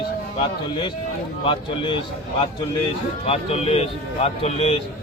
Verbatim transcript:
পাঁচচল্লিশ পাঁচচল্লিশ পাঁচচল্লিশ পাঁচচল্লিশ পাঁচচল্লিশ